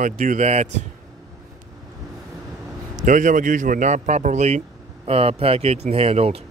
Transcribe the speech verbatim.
I do that. Those yamaguchi were not properly uh, packaged and handled.